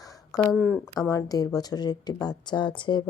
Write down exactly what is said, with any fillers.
কারণ আমার দেড় বছরের একটি বাচ্চা আছে এবং